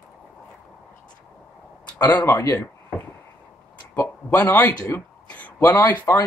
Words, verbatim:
I don't know about you, but when I do, when I find